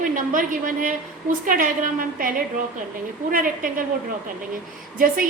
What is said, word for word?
कोई number given है उसका डायग्राम हम पहले ड्रॉ कर लेंगे, पूरा रेक्टेंगल वो ड्रॉ कर लेंगे। जैसे